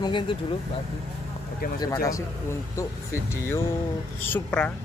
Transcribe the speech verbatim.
Mungkin itu dulu Pak Adi. Oke Mas, terima kasih untuk video Supra